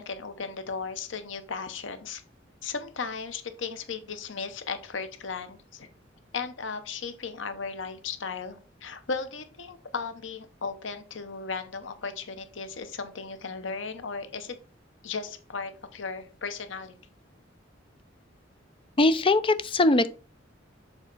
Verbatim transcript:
can open the doors to new passions. Sometimes the things we dismiss at first glance end up shaping our lifestyle. Well, do you think um, being open to random opportunities is something you can learn, or is it just part of your personality? I think it's a mix.